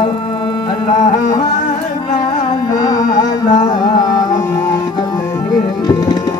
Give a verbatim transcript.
अल्लाह